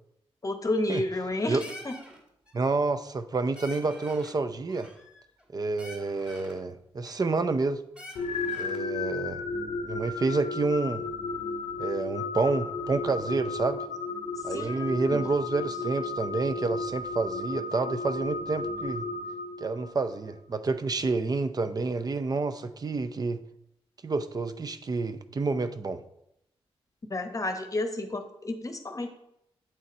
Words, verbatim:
Outro nível, hein? Eu... Nossa, pra mim também bateu uma nostalgia. É, Essa semana mesmo. É, Minha mãe fez aqui um, é, um pão, pão caseiro, sabe? Aí Sim. me relembrou os velhos tempos também, que ela sempre fazia e tal. Daí fazia muito tempo que, que ela não fazia. Bateu aquele cheirinho também ali. Nossa, que, que, que gostoso, que, que, que momento bom. Verdade. E assim, quan- e principalmente